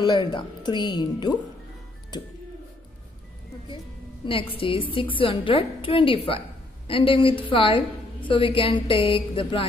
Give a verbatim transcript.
എഴുതാം three into two. Okay. Next is six hundred twenty-five. Ending with five. So we can take the prime